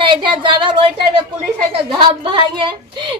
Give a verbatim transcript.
জায়গার ওই টাইমে পুলিশ এসে ঝাঁপ ভাঙে